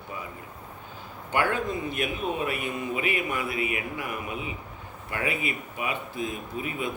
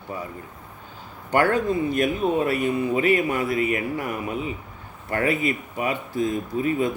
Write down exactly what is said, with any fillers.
இருப்பார்கள். பழகும் எல்லோரையும் ஒரே மாதிரி எண்ணாமல் பழகி பார்த்து புரிவது